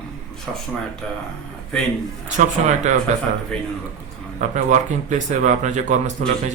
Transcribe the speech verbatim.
সবসময় একটা পেইন সবসময় একটা ব্যথা পেইন অনুভব করতাম। আপনার ওয়ার্কিং প্লেসে বা আপনার যে কর্মস্থলে আপনি